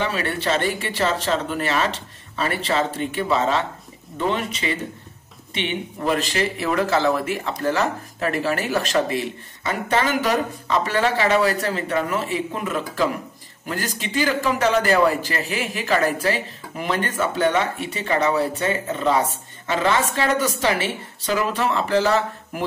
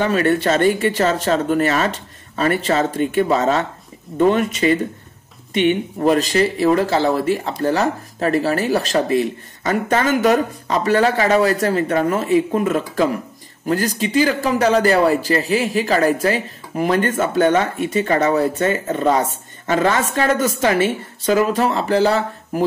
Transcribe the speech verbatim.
मिळेल चार एके चार, चार दुने आठ आणि चार त्रिके बारा, दोन छेद तीन वर्षे एवढं कालावधी आपल्याला त्या ठिकाणी लक्षात येईल. आणि त्यानंतर आपल्याला काढावायचं आहे मित्रांनो एकूण रक्कम, म्हणजेच किती रक्कम त्याला द्यावायची आहे हे काढायचं आहे. म्हणजेच आपल्याला इथे काढावायचं आहे रास. रास काढत असताना सर्वप्रथम आपल्याला